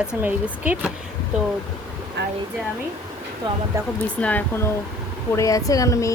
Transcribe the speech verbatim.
আছে Mary biscuit. তো আর এই যে আমি, তো আমার দেখো বিছনা এখনও পড়ে আছে, কারণ মেয়ে